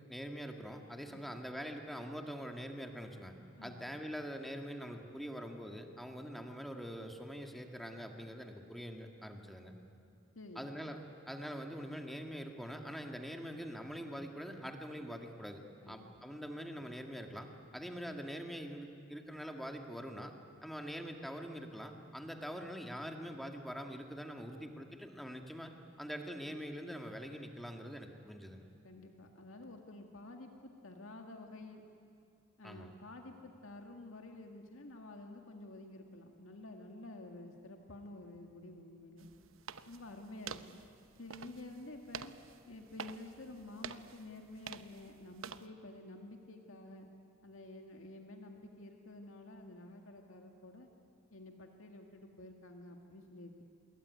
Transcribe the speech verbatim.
நேர்மையா இருக்கிறோம். அதே சமயம் அந்த வேலையில இருக்கிற இன்னொருத்தவங்க நேர்மையா இருக்காங்கன்னு வச்சுக்கோங்க. அது தேவையில்லாத நேர்மைன்னு நம்மளுக்கு புரிய வரும்போது, அவங்க வந்து நம்ம மேல ஒரு சுமைய சேர்க்கிறாங்க அப்படிங்கிறது எனக்கு புரிய ஆரம்பிச்சதுங்க. ம். அதனால அதனால வந்து இனிமேல் நேர்மையா இருக்கோணும். ஆனா இந்த நேர்மை வந்து நம்மளையும் பாதிக்கக்கூடாது, அடுத்தவங்களையும் பாதிக்கக்கூடாது. அப் அந்த மாரி நம்ம நேர்மையா இருக்கலாம். அதே மாரி அந்த நேர்மையா இரு இருக்கிறனால பாதிப்பு வரும்னா, நம்ம நேர்மை தவறும் இருக்கலாம். அந்த தவறுனால யாருக்குமே பாதிப்பு வராம இருக்குதான்னு நம்ம உறுதிப்படுத்திட்டு, நம்ம நிச்சயமா அந்த இடத்துல நேர்மையிலிருந்து நம்ம விலகி நிக்கலாங்கிறது எனக்கு புரிஞ்சதுங்க. கண்டிப்பா. அதாவது ஒருத்தங்களுக்கு பாதிப்பு தராத வகை அ ஆமா. பாதிப்பு தரும் வரையில் இருந்துச்சுன்னா, நம்ம அத வந்து கொஞ்சம் ஒதுங்கி இருக்கலாம். நல்ல நல்ல ஒரு சிறப்பான ஒரு முடிவு உண்மையிலே. ரொம்ப அருமையா இருக்கு. சரி நீங்க வந்து இப்ப இப்ப எனக்கு மாமாக்கு நேர்மையா இருக்கேன். நம்பிக்கை ப நம்பிக்கைக்காக அந்த என் என் மேல் நம்பிக்கை இருக்கிறதுனால, அந்த நகை கடைக்காரர் கூட என்னை பட்டறையில விட்டுட்டு போயிருக்காங்க அப்படின்னு சொல்லியிருக்கீங்க.